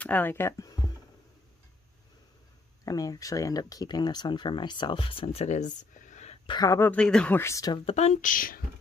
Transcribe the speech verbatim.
I like it. I may actually end up keeping this one for myself since it is probably the worst of the bunch.